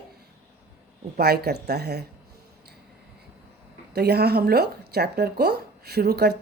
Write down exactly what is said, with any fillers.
उपाय करता है। तो यहाँ हम लोग चैप्टर को शुरू करते